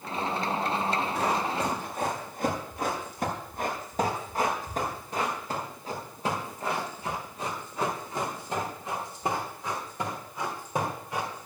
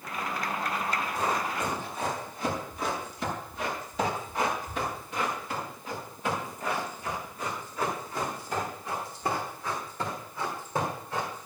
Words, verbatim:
(no speech)